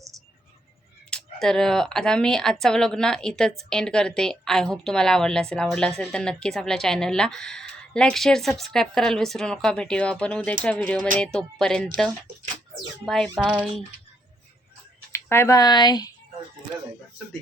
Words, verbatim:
तर आता मी आजचा व्लॉग ना इथंच एंड करते. आय होप तुम्हाला आवडला असेल. आवडला असेल तर नक्कीच आपल्या चॅनलला लाईक शेअर सबस्क्राईब करायला विसरू नका. भेटूया आपण उद्याच्या व्हिडिओमध्ये. तोपर्यंत बाय बाय बाय बाय.